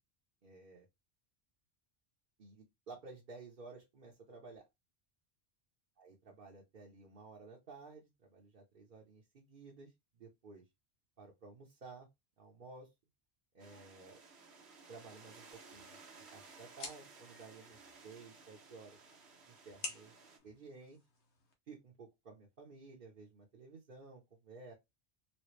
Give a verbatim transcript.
Eh, e lá para as dez horas começa a trabalhar. Aí trabalho até ali uma hora da tarde, trabalho já três horinhas seguidas, depois paro para almoçar, almoço, eh, trabalho mais um pouquinho na parte da tarde, quando dá ali umas seis, sete horas, encerro meu expediente, fico um pouco com a minha família, vejo uma televisão, converso.